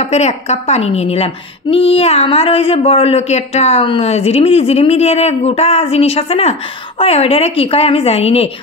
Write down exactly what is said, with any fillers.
কাপের এক কাপ পানি নিয়ে নিলাম, নিয়ে আমার ওই যে বড় লোকে একটা জিরিমিরি জিরিমিরি গোটা জিনিস আছে না, ওই ওইটারে কী কয় আমি জানি নে,